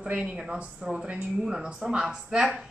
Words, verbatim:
training, il nostro training uno, il nostro master,